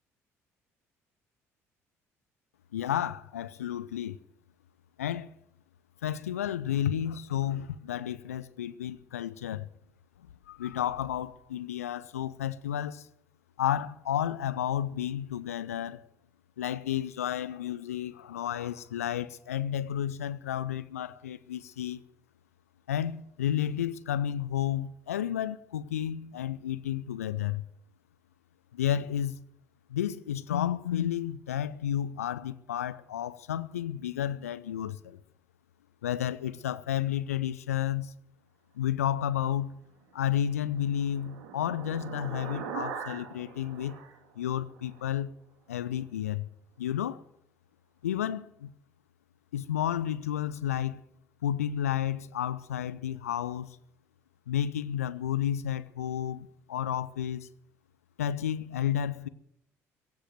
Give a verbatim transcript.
Yeah, absolutely. And festival really show the difference between culture. We talk about India, so festivals are all about being together, like they enjoy music, noise, lights, and decoration, crowded market we see, and relatives coming home, everyone cooking and eating together. There is this strong feeling that you are the part of something bigger than yourself. Whether it's a family traditions we talk about, a region belief, or just the habit of celebrating with your people every year. You know, even small rituals like putting lights outside the house, making rangolis at home or office, touching elder feet